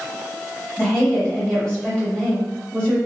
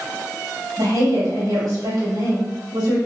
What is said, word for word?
The hated and yet respected name was